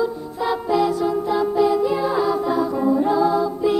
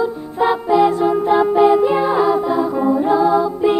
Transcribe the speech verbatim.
Θα παίζουν τα παιδιά τα χορόπι.